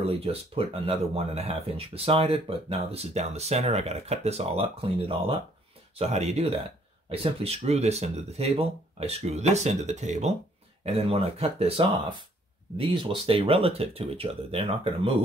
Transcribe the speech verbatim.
Really just put another one and a half inch beside it, but now this is down the center. I got to cut this all up, clean it all up. So how do you do that? I simply screw this into the table, I screw this into the table, and then when I cut this off, these will stay relative to each other. They're not going to move.